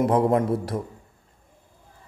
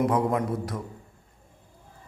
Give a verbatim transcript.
ভগবান বুদ্ধ।